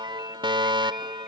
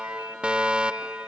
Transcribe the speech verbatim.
(no speech)